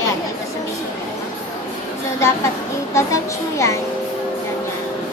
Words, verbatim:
Yan, ito sa mismo. So, dapat i-touch mo yan.